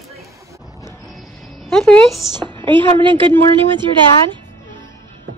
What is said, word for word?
Everest, are you having a good morning with your dad?